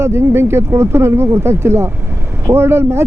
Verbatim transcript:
ಅದು ಹೆಂಗೆ ಬೆಂಕಿ ಎತ್ಕೊಳುತ್ತೋ ನನಗೂ ಗೊತ್ತಾಗ್ತಿಲ್ಲ. ಕೋರ್ಡಲ್ಲಿ ಮ್ಯಾಚ್